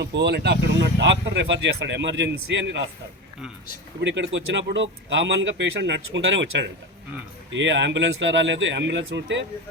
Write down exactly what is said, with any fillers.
పోవాలంటే అక్కడ ఉన్న డాక్టర్ రెఫర్ చేస్తాడు, ఎమర్జెన్సీ అని రాస్తాడు. ఇప్పుడు ఇక్కడికి వచ్చినప్పుడు కామన్గా పేషెంట్ నడుచుకుంటూనే వచ్చాడంట, ఏ అంబులెన్స్లో రాలేదు. అంబులెన్స్ ఉంటే